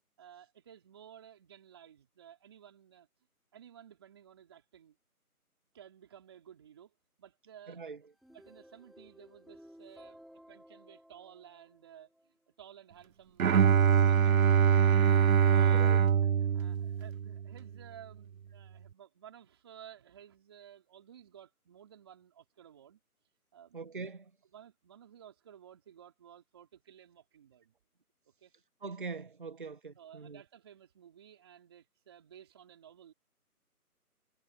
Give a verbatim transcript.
uh, it is more uh, generalized. Uh, anyone, uh, anyone, depending on his acting, can become a good hero. But uh, Right. but in the seventies, there was this uh, pension where tall and uh, tall and handsome Mr. Kapoor. Right. So uh, uh, his um, uh, one of uh, his uh, although he's got more than one Oscar award, uh, Okay. one of, one of the Oscar awards he got was for To Kill a Mockingbird. Okay, Okay. Okay. Okay. so uh, Hmm. that's a famous movie, and it's uh, based on a novel.